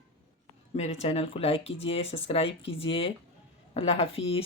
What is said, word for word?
मेरे चैनल को लाइक कीजिए, सब्सक्राइब कीजिए। अल्लाह हाफिज़।